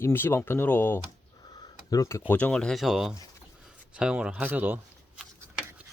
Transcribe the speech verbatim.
임시 방편으로 이렇게 고정을 해서 사용을 하셔도